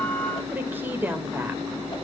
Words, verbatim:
What would a key down the back?